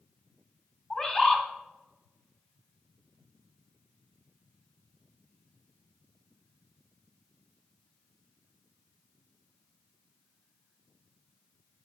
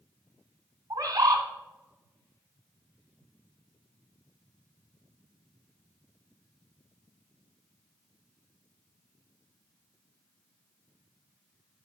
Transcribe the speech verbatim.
(no speech)